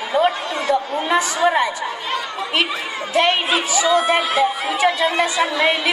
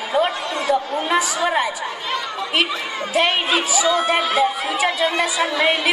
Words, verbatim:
Road to the Purna Swaraj. It, they did so that the future generation may live